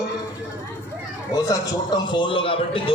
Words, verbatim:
ఒకసారి చూడటం ఫోన్లో కాబట్టి